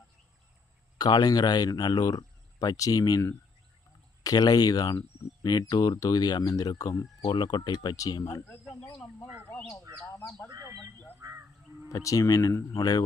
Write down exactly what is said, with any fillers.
காளிங்கராயநல்லூர் பச்சையம்மன் கிளை தான் மேட்டூர் தொகுதி அமைந்திருக்கும் பொருளக்கோட்டை பச்சையம்மன். பச்சையம்மனின் நுழைவு